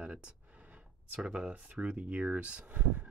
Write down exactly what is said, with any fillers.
that it's sort of a through the years